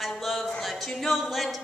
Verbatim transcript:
I love Lent. You know Lent